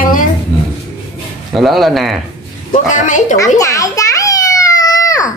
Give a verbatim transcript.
Nó lớn lên nè. Cô Ca mấy tuổi?